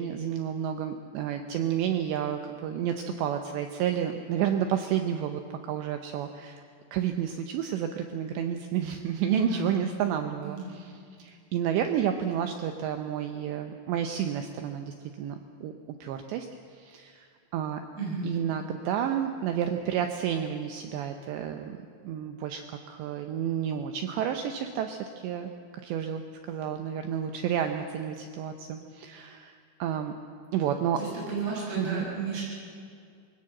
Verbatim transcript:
заменила много, а, тем не менее, я как бы не отступала от своей цели, наверно, до последнего, вот пока уже всё, ковид не случился с закрытыми границами, меня ничего Мгм. не останавливало. И, наверно, я поняла, что это мой моя сильная сторона, действительно, у упертость. А, Мгм. иногда, наверно, переоценивание себя- это, м, больше как, э, не очень хорошая черта всё-таки. Как я уже вот сказала, наверно, лучше реально оценивать ситуацию. Ам, вот, но То есть ты поняла, что это Мгм. меш